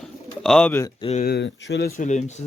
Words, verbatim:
Abi e, şöyle söyleyeyim size.